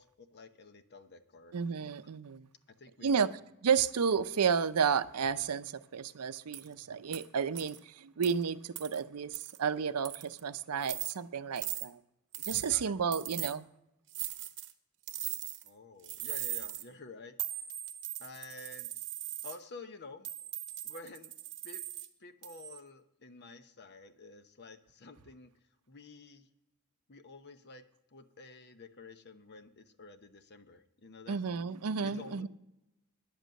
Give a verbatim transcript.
put like a little decor. Mm-hmm, mm-hmm. I think we You know, need. just to feel the essence of Christmas, we just, uh, y- I mean, we need to put at least a little Christmas light, something like that. Just a Yeah. symbol, you know. Oh, yeah, yeah, yeah. You're right. And also, you know, when pe- people in my side is like something we we always like put a decoration when it's already December. You know that? Mm-hmm, We mm-hmm, don't mm-hmm.